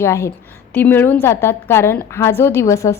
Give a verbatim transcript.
आहेत ती मिळून जातात, कारण हा जो दिवस असतो